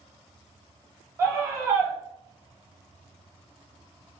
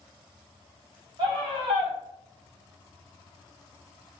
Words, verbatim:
(no speech)